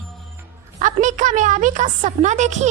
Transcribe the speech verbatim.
अपनी कामयाबी का सपना देखिए।